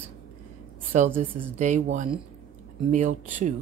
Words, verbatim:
So this is day one, meal two.